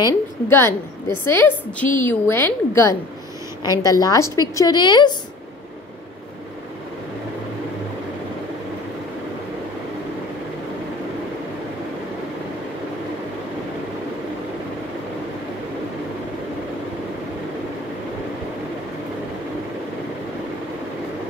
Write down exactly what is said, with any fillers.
and gun. This is G U N, gun. And the last picture is